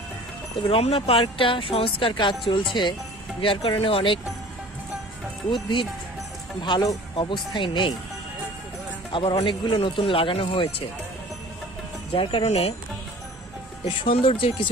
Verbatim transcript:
তবে রমনা পার্কটা সংস্কার কাজ চলছে, যার কারণে অনেক উদ্ভিদ ভালো অবস্থায় নেই, আবার অনেকগুলো নতুন লাগানো হয়েছে, যার কারণে এর সৌন্দর্যের কিছু